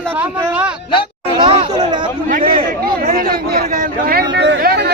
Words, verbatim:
లేకుండా